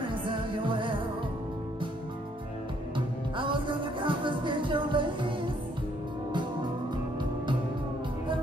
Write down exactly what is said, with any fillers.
I was gonna come and spend your days.